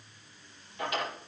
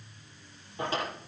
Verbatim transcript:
(no speech)